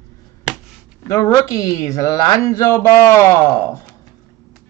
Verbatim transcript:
The rookies, Lonzo Ball.